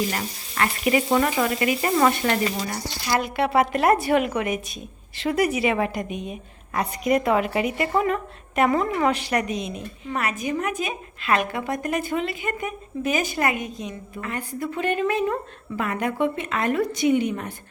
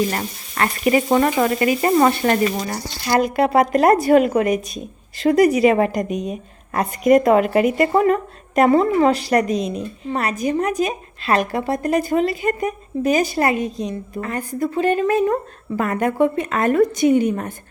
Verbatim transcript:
দিলাম। আজকের কোনো তরকারিতে মশলা দেব না, হালকা পাতলা ঝোল করেছি শুধু জিরে বাটা দিয়ে। আজকের তরকারিতে কোনো তেমন মশলা দিইনি। মাঝে মাঝে হালকা পাতলা ঝোল খেতে বেশ লাগে। কিন্তু আজ দুপুরের মেনু বাঁধাকপি আলু চিংড়ি মাছ।